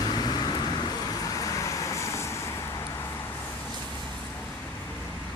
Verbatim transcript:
(no speech)